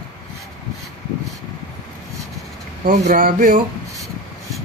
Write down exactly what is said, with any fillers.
Oh, grabe oh.